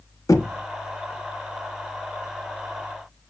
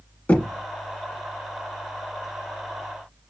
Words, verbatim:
(no speech)